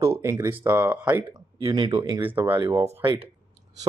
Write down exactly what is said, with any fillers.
to increase the height, you need to increase the value of height. So